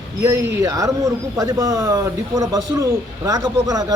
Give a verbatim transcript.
ఈ ఆరుమూరుకు పది డిపోల బస్సులు రాకపోక